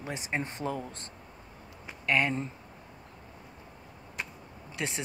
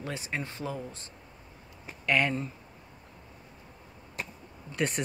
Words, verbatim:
and flows. And this is